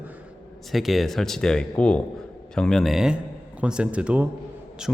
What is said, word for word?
세 개 설치되어 있고 벽면에 콘센트도